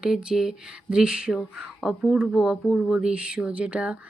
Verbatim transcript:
যে দৃশ্য, অপূর্ব অপূর্ব দৃশ্য, যেটা